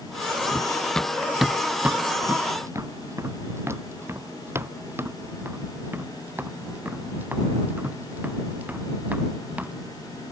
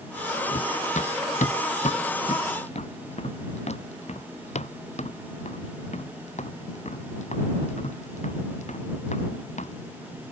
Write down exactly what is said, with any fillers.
(no speech)